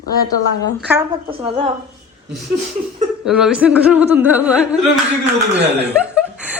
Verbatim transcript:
এটা লাগা খারাপ লাগতেছে না যাও রবিশঙ্করের মতন দেওয়া যায় রবিশঙ্করের মতন দেওয়া যায়